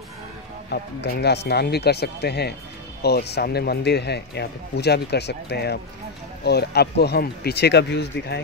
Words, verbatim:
आप गंगा स्नान भी कर सकते हैं और सामने मंदिर है, यहाँ पे पूजा भी कर सकते हैं आप। और आपको हम पीछे का व्यूज़ दिखाएंगे।